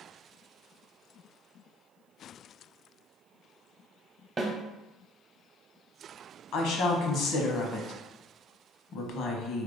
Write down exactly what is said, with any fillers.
I shall consider of it, replied he.